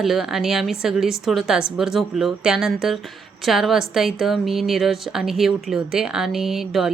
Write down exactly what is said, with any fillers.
झालं आणि आम्ही सगळीच थोडं तासभर झोपलो. त्यानंतर चार वाजता इथं मी, नीरज आणि हे उठले होते आणि डॉली